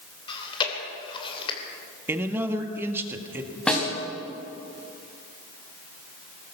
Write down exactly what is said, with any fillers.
In another instant, it